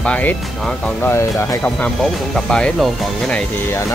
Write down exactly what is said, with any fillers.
ba S đó, còn đợi hai không hai bốn cũng cặp ba S luôn. Còn cái này thì nó